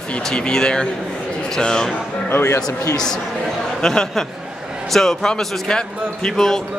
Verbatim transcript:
T V there. So, oh, we got some peace. So, promise was kept. People